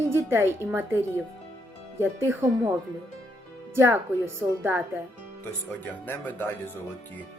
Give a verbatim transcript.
дітей і матерів. Я тихо мовлю: дякую, солдате. Хтось одягне медалі золоті,